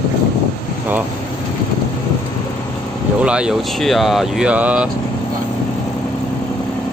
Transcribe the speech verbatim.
好，游来游去啊，鱼儿。